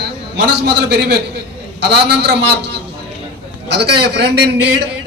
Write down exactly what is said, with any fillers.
ಮನಸ್ಸು ಮೊದಲು ಬೆರಿಬೇಕು, ಅದಾದ ನಂತರ ಮಾತು. ಅದಕ್ಕೆ ಫ್ರೆಂಡ್ ಇನ್ ನೀಡ್